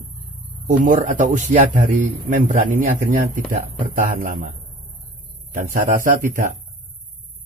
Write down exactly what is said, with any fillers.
umur atau usia dari membran ini akhirnya tidak bertahan lama. Dan saya rasa tidak